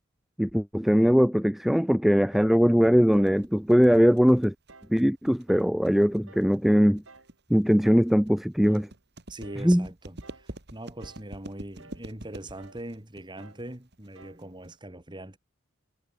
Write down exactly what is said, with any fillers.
y pues tener algo de protección, porque ajá, luego hay lugares donde pues puede haber buenos espíritus, pero hay otros que no tienen intenciones tan positivas. Sí, exacto. No, pues mira, muy interesante, intrigante, medio como escalofriante.